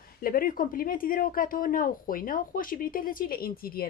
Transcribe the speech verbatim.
لەبەرەوەی کۆمپلیمنتی دەرەوە کاتەوە ناوخۆی ناوخۆشی بریتە لە چی لە ئینتیریەر